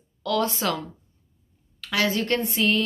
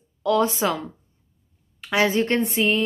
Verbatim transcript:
awesome. As you can see,